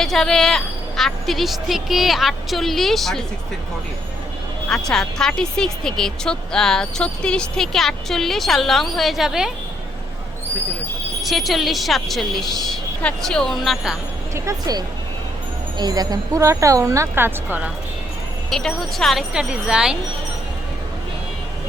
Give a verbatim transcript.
যাবে আটত্রিশ থেকে আটচল্লিশ, আচ্ছা থার্টি সিক্স থেকে ছত্রিশ থেকে আটচল্লিশ, আর লং হয়ে যাবে ছেচল্লিশ সাতচল্লিশ। থাকছে ওড়নাটা, ঠিক আছে, এই দেখেন পুরোটা ওড়না কাজ করা। এটা হচ্ছে আরেকটা ডিজাইন,